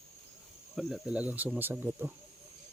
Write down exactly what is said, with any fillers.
Wala talagang sumasagot oh.